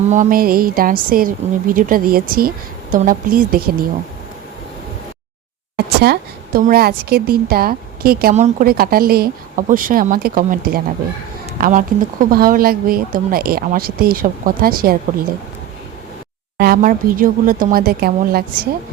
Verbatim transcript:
মামের এই ডান্সের ভিডিওটা দিয়েছি, তোমরা প্লিজ দেখে নিও। আচ্ছা, তোমরা আজকের দিনটা কে কেমন করে কাটালে অবশ্যই আমাকে কমেন্টে জানাবে। আমার কিন্তু খুব ভালো লাগবে তোমরা আমার সাথে এইসব কথা শেয়ার করলে। আর আমার ভিডিওগুলো তোমাদের কেমন লাগছে